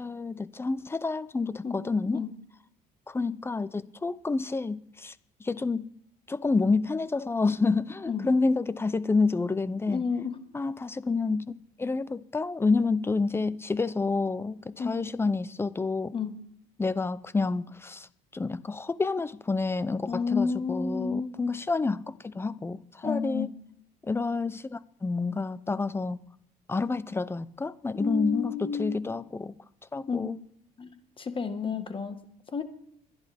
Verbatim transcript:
달 됐지 한 세 달 정도 됐거든 언니. 음. 그러니까 이제 쪼끔씩 이게 좀 쪼끔 몸이 편해져서 음. 그런 생각이 다시 드는지 모르겠는데 음. '아 다시 그냥 좀 일을 해 볼까?' 왜냐면 또 인제 집에서 그 음. 자유 시간이 있어도 음. 내가 그냥 좀 약간 허비하면서 보내는 것 같아 가지고 음. 뭔가 시간이 아깝기도 하고 '차라리 어. 이럴 시간에 뭔가 나가서 아르바이트라도 할까?' 막 이런 생각도 음. 들기도 하고 그렇더라고. 음. 집에 있는 그런 설